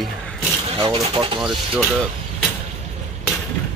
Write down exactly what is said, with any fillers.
How the parking lot is filled up.